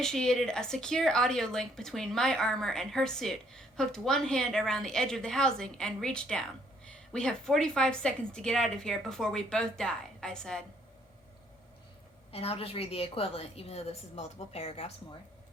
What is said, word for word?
initiated a secure audio link between my armor and her suit, hooked one hand around the edge of the housing, and reached down. "We have forty-five seconds to get out of here before we both die," I said. And I'll just read the equivalent, even though this is multiple paragraphs more.